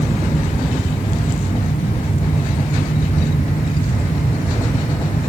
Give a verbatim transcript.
(no speech)